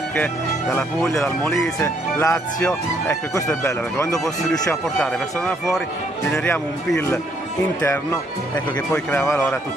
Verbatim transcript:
dalla Puglia, dal Molise, Lazio. Ecco, questo è bello perché quando riusciamo a portare persone da fuori generiamo un P I L interno, ecco, che poi crea valore a tutti.